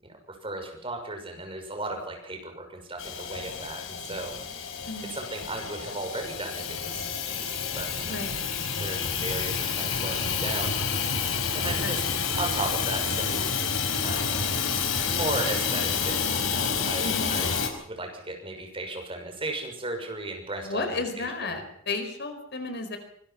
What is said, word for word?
you know, referrals from doctors, and and there's a lot of, like, paperwork and stuff in the way of that, and so it's Mhm. something I would have already done anyways, but Right. there's barriers that kind of slow me down. And then there's on top of that, some, um, more aesthetic things, you know, I Mhm. I would like to get maybe facial feminization surgery and breast What is augmentation. that? Facial feminiza